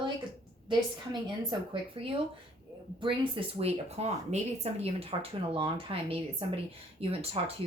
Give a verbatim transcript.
like this coming in so quick for you brings this weight upon. Maybe it's somebody you haven't talked to in a long time. Maybe it's somebody you haven't talked to